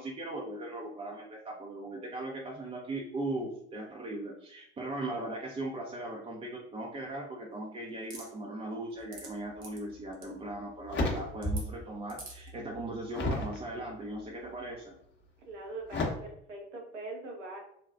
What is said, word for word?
si quiero volver de nuevo, claramente está, porque con este calor que está haciendo aquí, uff, terrible. Pero Norma, la verdad que ha sido un placer hablar contigo. Te tengo que dejar porque tengo que ya irme a tomar una ducha, ya que mañana tengo universidad temprano, pero la verdad podemos retomar esta conversación para más adelante. Yo no sé qué te parece. Claro, me parece perfecto, Pedro, va.